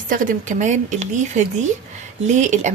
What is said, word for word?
هستخدم كمان الليفه دي للأماكن